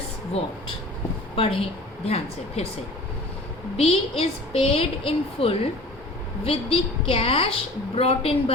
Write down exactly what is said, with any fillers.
What, पढ़ें ध्यान से फिर से। B is paid in full with the cash brought in by